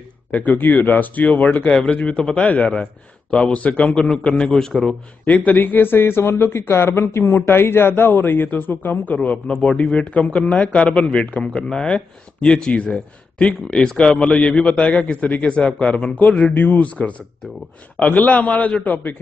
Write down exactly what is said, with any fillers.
क्योंकि राष्ट्रीय और वर्ल्ड का एवरेज भी तो बताया जा रहा है, तो आप उससे कम करने की कोशिश करो। एक तरीके से ये समझ लो कि कार्बन की मोटाई ज्यादा हो रही है तो उसको कम करो, अपना बॉडी वेट कम करना है, कार्बन वेट कम करना है, ये चीज है। ठीक, इसका मतलब ये भी बताएगा किस तरीके से आप कार्बन को रिड्यूस कर सकते हो। अगला हमारा जो टॉपिक